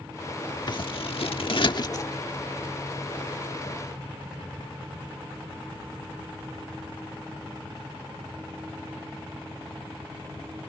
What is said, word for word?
(no speech)